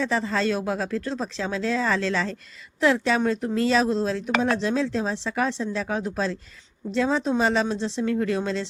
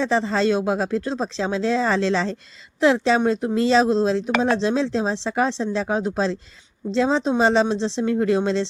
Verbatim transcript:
त्यात हा योग बघा पितृपक्षामध्ये आलेला आहे. तर त्यामुळे तुम्ही या गुरुवारी तुम्हाला जमेल तेव्हा सकाळ संध्याकाळ दुपारी जेव्हा तुम्हाला जसं मी व्हिडिओमध्ये